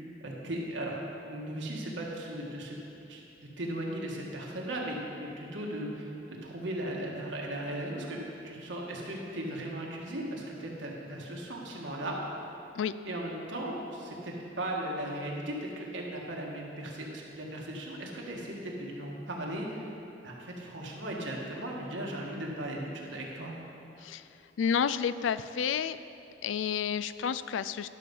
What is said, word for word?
bah, tu alors le domicile, c'est pas de se de se de t'éloigner de cette personne-là, mais mais plutôt de de trouver la la la ré la réalité. Est-ce que tu te sens est-ce que tu es vraiment accusé? Parce que peut-être tu as ce sentiment-là Oui. et en même temps, c'est peut-être pas la la réalité, peut-être qu'elle n'a pas la même percep la perception. Est-ce que tu as essayé peut-être de lui en parler, en fait, franchement et directement, lui dire: «J'ai envie de parler d'une chose avec toi»? Non, je l'ai pas fait et je pense qu'à ce